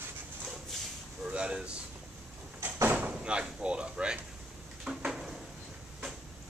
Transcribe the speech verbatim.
or that is, now I can pull it up, right?